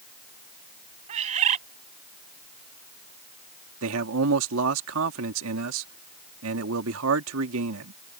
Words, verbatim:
They have almost lost confidence in us, and it will be hard to regain it.